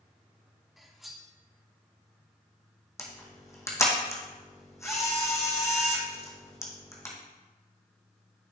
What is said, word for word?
(no speech)